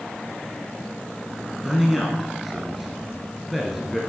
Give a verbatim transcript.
Nothing else. So that is very